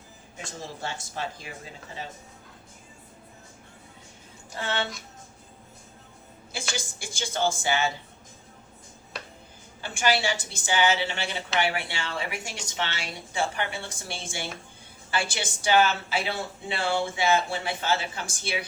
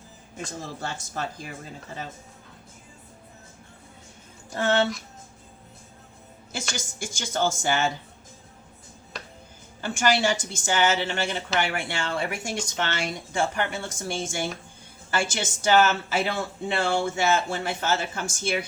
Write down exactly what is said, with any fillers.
There's a little black spot here we're going to cut out. Um, it's just, it's just all sad. I'm trying not to be sad, and I'm not going to cry right now. Everything is fine. The apartment looks amazing. I just, um, I don't know that when my father comes here,